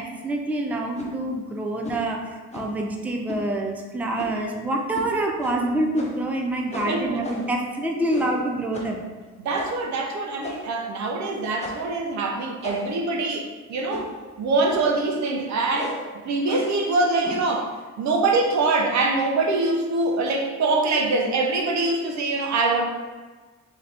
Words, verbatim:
Definitely love to grow the uh, vegetables, flowers, whatever are possible to grow in my garden. I would definitely love to grow them. That's what that's what I mean. Uh, nowadays, that's what is happening. Everybody, you know, wants all these things. And previously, it was like, you know, nobody thought and nobody used to uh, like talk like this. Everybody used to say, you know, I want